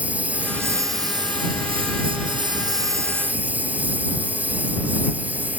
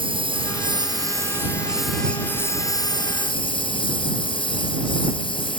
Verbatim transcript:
(no speech)